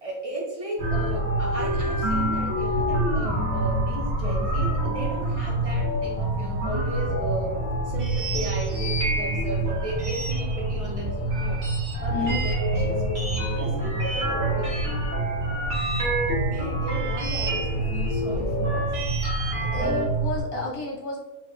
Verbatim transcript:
Uh, it's like uh, I I've seen that, you know, that uh, uh, these Gen Zs, they don't have that thing of, you know, always uh, sympathizing themselves, or they, they feel pity on themselves. No, uh, they are very peaceful. Honestly, they don't do that. They they want others to feel sorry for us. Uh, it was uh, again, it was